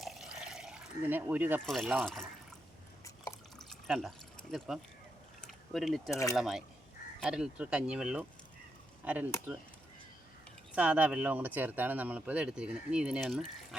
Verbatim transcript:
ഇതിന് ഒരു കപ്പ് വെള്ളമാക്കണം. കണ്ടോ, ഇതിപ്പം ഒരു ലിറ്റർ വെള്ളമായി. അര ലിറ്റർ കഞ്ഞിവെള്ളവും അര ലിറ്റർ സാദാ വെള്ളവും കൂടെ ചേർത്താണ് നമ്മളിപ്പോൾ ഇത് എടുത്തിരിക്കുന്നത്. ഇനി ഇതിനെ ഒന്ന്